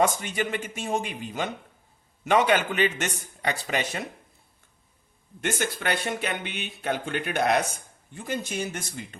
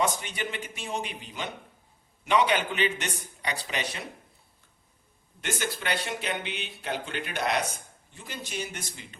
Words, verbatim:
First reason में कितनी होगी we one. Now calculate this expression. This expression can be calculated as, you can change this V two.